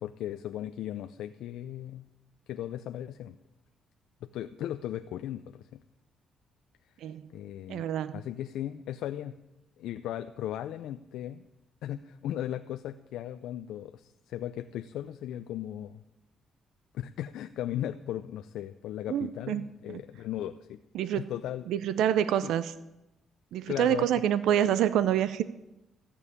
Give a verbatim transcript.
Porque se supone que yo no sé que, que todos desaparecieron. Lo estoy, lo estoy descubriendo recién. Sí, es Eh, verdad. Así que sí, eso haría. Y probab- probablemente una de las cosas que haga cuando sepa que estoy solo sería como caminar por, no sé, por la capital, eh, desnudo, sí. Disfrut- Total, Disfrutar de cosas. Disfrutar de cosas claro, que no podías hacer cuando viajé.